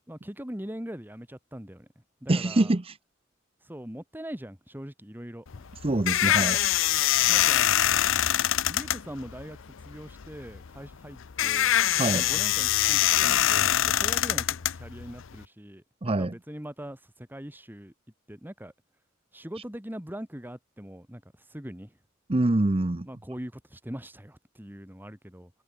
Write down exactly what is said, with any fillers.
まあ、結局にねんぐらいで辞めちゃったんだよね。だからそうもったいないじゃん正直いろいろ。そうですね、はい。ゆうとさんも大学卒業して会社入って、はい、ごねんかんきちんとしてないと、それだけでもキャリアになってるし、はい、別にまた世界一周行ってなんか仕事的なブランクがあってもなんかすぐに、うん、まあこういうことしてましたよっていうのはあるけど、